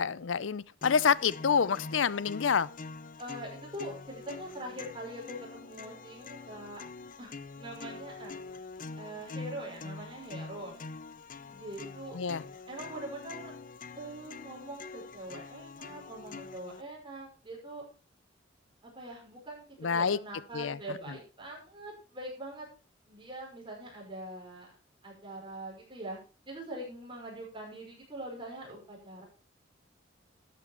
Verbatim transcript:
Eee, nggak ini pada saat itu maksudnya meninggal? Eee, itu tuh ceritanya terakhir kali aku ketemu si ini Kak, namanya, ah, eee, Hero ya, namanya Hero. Dia itu Iya. emang bener-bener, eee, ngomong ke cewek enak, ngomong ke cowok enak, dia tuh apa ya, bukan tipe cowok Baik gitu nakal ya? gitu ya, Heeh. baik banget baik banget. Dia misalnya ada acara gitu ya, dia tuh sering mengajukan diri gitu loh, misalnya upacara